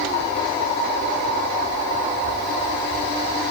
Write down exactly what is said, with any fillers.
(no speech)